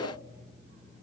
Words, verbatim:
(no speech)